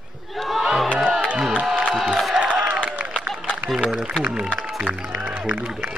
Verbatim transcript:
Nu, det var det på nu till Hollywood.